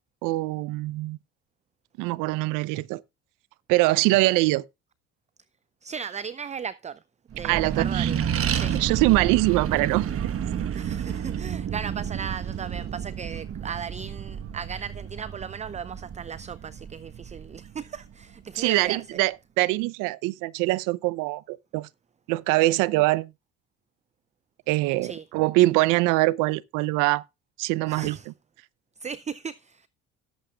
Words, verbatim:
o mm, no me acuerdo el nombre del director, pero sí lo había leído. Sí, no, Darín es el actor. De ah, el actor. Darín. Sí. Yo soy malísima para no. No, no pasa nada, yo también. Pasa que a Darín, acá en Argentina por lo menos lo vemos hasta en la sopa, así que es difícil. difícil sí, Darín, da, Darín y, Fra, y Francella son como los, los cabezas que van eh, sí. como pimponeando a ver cuál, cuál va siendo más visto. Sí.